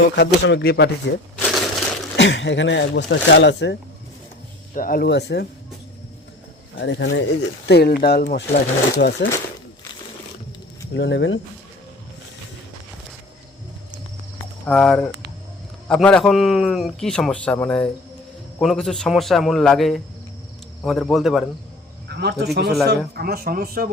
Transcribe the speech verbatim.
খাদ্য সামগ্রী পাঠিয়েছে। এখানে এক বস্তা চাল আছে, একটা আলু আছে, আর এখানে এই যে তেল ডাল মশলা এখানে কিছু আছে, এগুলো নেবেন। আর আপনার এখন কি সমস্যা, মানে কোনো কিছু সমস্যা এমন লাগে আমাদের বলতে পারেন। আমার তো সমস্যা আমার সমস্যা